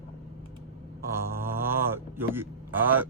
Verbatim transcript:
아 여기 아